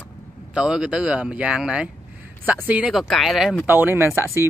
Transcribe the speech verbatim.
Trời ơi cái thứ mà vàng này. Xạ xi đấy có cái đấy, tô này mà xạ xi